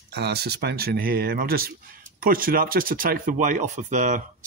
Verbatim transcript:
uh, suspension here, and I've just pushed it up just to take the weight off of the